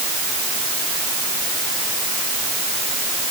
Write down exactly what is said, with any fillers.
(no speech)